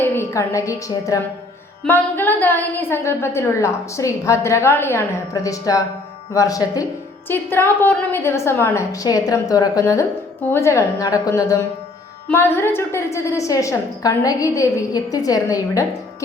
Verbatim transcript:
ദേവി കണ്ണകി ക്ഷേത്രം. മംഗളദായിനി സങ്കല്പത്തിലുള്ള ശ്രീ ഭദ്രകാളിയാണ് പ്രതിഷ്ഠ. വർഷത്തിൽ ചിത്രാ പൗർണമി ദിവസമാണ് ക്ഷേത്രം തുറക്കുന്നതും പൂജകൾ നടക്കുന്നതും. മധുര ചുട്ടരിച്ചതിനു ശേഷം കണ്ണകി ദേവി എത്തിച്ചേർന്ന ഇവിടം